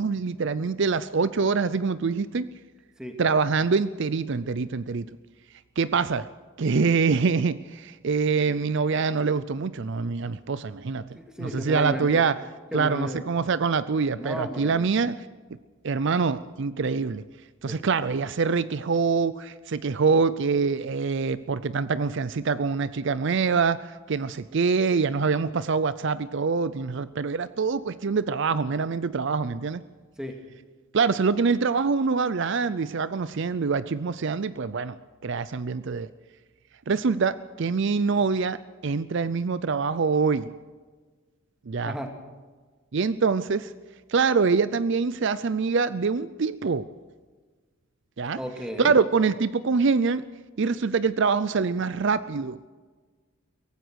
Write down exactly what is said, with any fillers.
literalmente las ocho horas, así como tú dijiste, sí. trabajando enterito, enterito, enterito. ¿Qué pasa? Que eh, mi novia no le gustó mucho, ¿no? A mi, a mi esposa, imagínate. Sí, no sé si a la tuya, claro, no sé cómo sea con la tuya, pero no, aquí no. la mía, hermano, increíble. Entonces, claro, ella se requejó, se quejó que eh, porque tanta confiancita con una chica nueva, que no sé qué, ya nos habíamos pasado WhatsApp y todo, pero era todo cuestión de trabajo, meramente trabajo, ¿me entiendes? Sí. Claro, solo que en el trabajo uno va hablando y se va conociendo y va chismoseando y pues bueno, crea ese ambiente de... Resulta que mi novia entra al mismo trabajo hoy. Ya. Ajá. Y entonces, claro, ella también se hace amiga de un tipo. ¿Ya? Okay. Claro, con el tipo congenian y resulta que el trabajo sale más rápido.